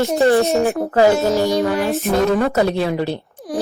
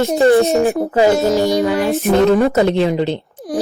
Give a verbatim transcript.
క్రీస్తును కలిగియుండుడి.